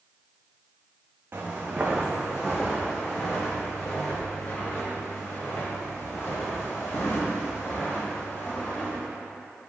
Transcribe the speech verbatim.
(no speech)